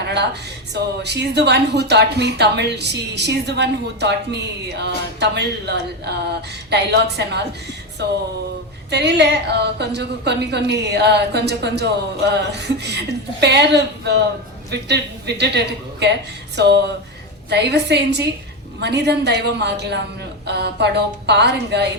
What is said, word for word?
Kannada. So she's the one who taught me Tamil. She she's the one who taught me uh, Tamil uh, dialogues and all. So தெரியல கொஞ்சம் కొన్ని కొన్ని கொஞ்சம் கொஞ்சம் பேர் விட்டு விட்டுட்டு இருக்கேன். ஸோ தயவு செஞ்சு மனிதன் தெய்வம் ஆகலாம் படம் பாருங்க.